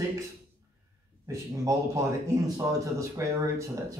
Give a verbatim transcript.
six. We can multiply the insides of the square root, so that's